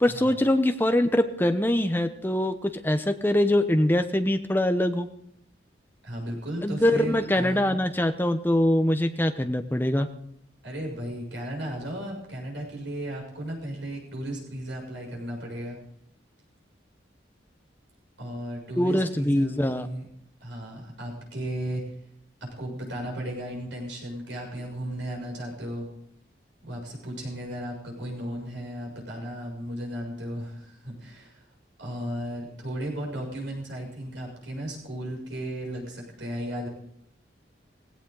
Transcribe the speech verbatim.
पर सोच रहा हूँ कि फॉरेन ट्रिप करना ही है तो कुछ ऐसा करे जो इंडिया से भी थोड़ा अलग हो। हाँ बिल्कुल, तो अगर मैं फिर कनाडा आना चाहता हूँ तो मुझे क्या करना पड़ेगा? अरे भाई कनाडा आ जाओ आप। कनाडा के लिए आपको ना पहले एक टूरिस्ट वीज़ा अप्लाई करना पड़ेगा। और टूरिस्ट टूरिस्ट वीज़ा वीज़ा। में हाँ आपके आपको बताना पड़ेगा इंटेंशन कि आप यहाँ घूमने आना चाहते हो। वो आपसे पूछेंगे, अगर आपका कोई नोन है आप बताना आप मुझे जानते हो। और थोड़े बहुत डॉक्यूमेंट्स आई थिंक आपके ना स्कूल के लग सकते हैं, या